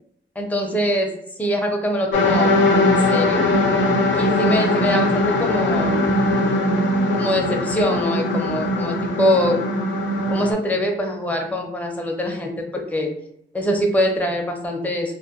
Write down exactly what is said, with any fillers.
Entonces, sí es algo que me lo tomo en serio. Y sí me, sí me da bastante como, como decepción, ¿no? Y como, como tipo, ¿cómo se atreve pues a jugar con, con la salud de la gente? Porque eso sí puede traer bastantes